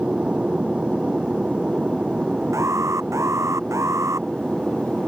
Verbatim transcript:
(no speech)